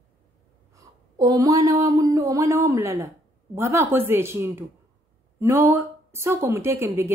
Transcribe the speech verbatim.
omwana wa munno omwana wa mulala bwaba akoze ekintu no soko muteke mbege